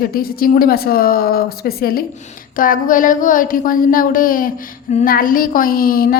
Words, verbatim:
ସେଠି ସେ ଚିଙ୍ଗୁଡ଼ି ମାଛ ସ୍ପେଶିଆଲି। ତ ଆଗକୁ ଆସିଲା ବେଳକୁ ଏଠି କ'ଣ ନା ଗୋଟେ ନାଲି କଇଁ ନା